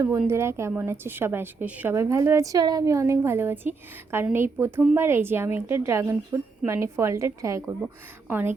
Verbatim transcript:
বন্ধুরা কেমন আছো সবাই? আজকে সবাই ভালো আছো আর আমি অনেক ভালো আছি, কারণ এই প্রথমবার এই যে আমি একটা ড্রাগন ফ্রুট মানে ফলটা ট্রাই করব। অনেক